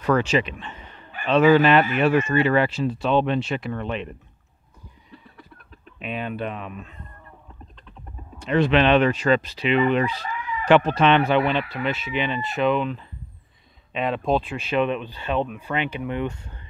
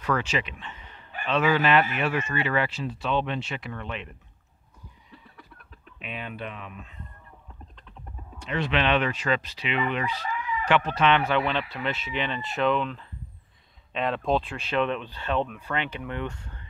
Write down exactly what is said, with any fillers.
for a chicken. Other than that, the other three directions, it's all been chicken related. And um, there's been other trips too. There's a couple times I went up to Michigan and shown at a poultry show that was held in Frankenmuth,